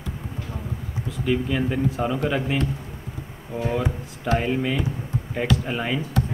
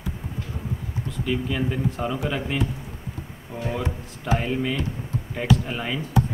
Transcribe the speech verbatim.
उस डिव के अंदर इन सारों को रख दें और स्टाइल में टेक्स्ट अलाइन